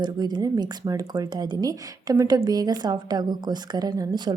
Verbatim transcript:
ವರೆಗೂ ಇದನ್ನು ಮಿಕ್ಸ್ ಮಾಡ್ಕೊಳ್ತಾ ಇದ್ದೀನಿ. ಟೊಮೆಟೊ ಬೇಗ ಸಾಫ್ಟ್ ಆಗೋಕ್ಕೋಸ್ಕರ ನಾನು ಸ್ವಲ್ಪ